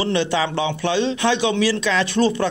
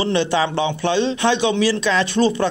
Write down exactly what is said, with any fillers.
nơi tam đòn phơi hai có miên ca chluộc